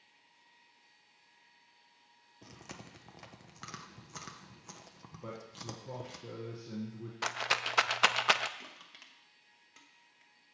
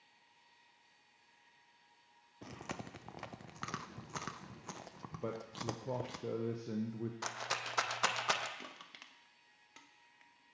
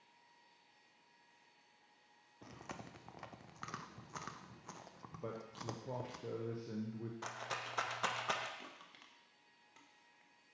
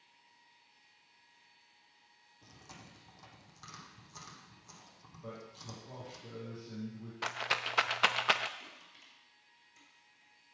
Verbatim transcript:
But Laprovska listened with